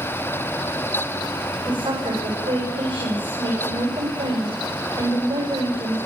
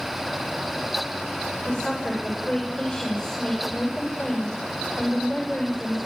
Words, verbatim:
He suffered with great patience, making no complaint, and the murmuring